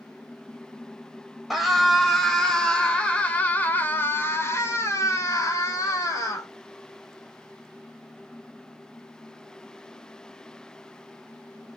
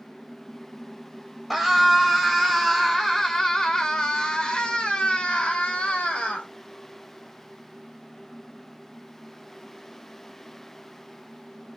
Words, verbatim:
(no speech)